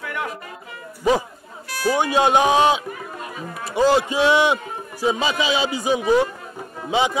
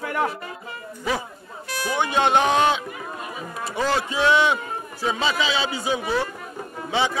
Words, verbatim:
Bon, Kounya là, ok, c'est Makaya Bizongo. Makaya